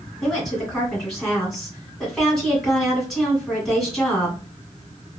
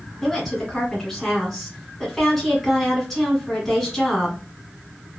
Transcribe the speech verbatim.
They went to the carpenter's house, but found he had gone out of town for a day's job.